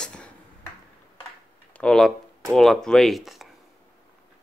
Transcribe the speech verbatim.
all up all up weight.